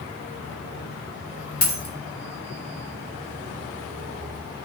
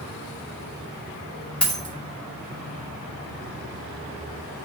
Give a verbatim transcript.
(no speech)